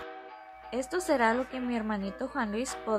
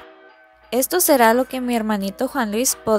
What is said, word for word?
Esto será lo que mi hermanito Juan Luis podrá